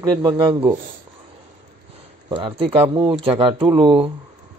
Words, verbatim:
mengganggu. Berarti kamu jaga dulu